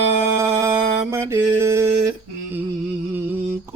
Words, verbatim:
มะเด